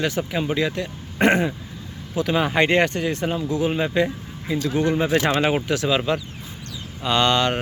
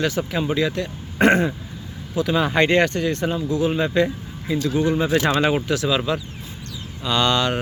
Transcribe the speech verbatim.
সব ক্যাম্বোডিয়াতে প্রথমে হাইডে আসতে চাইছিলাম গুগল ম্যাপে, কিন্তু গুগল ম্যাপে ঝামেলা করতেছে বারবার। আর